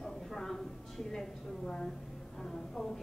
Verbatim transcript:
from Chile to uh, uh, August.